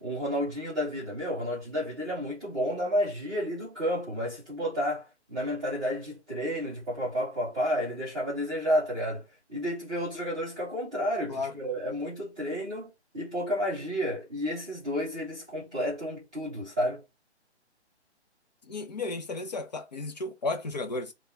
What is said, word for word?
um Ronaldinho da vida. Meu, o Ronaldinho da vida ele é muito bom na magia ali do campo, mas se tu botar na mentalidade de treino, de papapá, papapá, ele deixava a desejar, tá ligado? E daí tu vê outros jogadores que é o contrário, que Claro. tipo, é é muito treino e pouca magia. E esses dois, eles completam tudo, sabe? E, meu, a gente tá vendo assim, ó, claro, existiu ótimos jogadores.